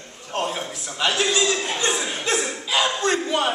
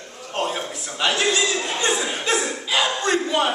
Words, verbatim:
Oh, you have to be somebody. Listen, listen, everyone